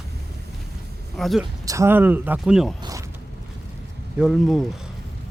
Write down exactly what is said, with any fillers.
아주 잘 났군요. 열무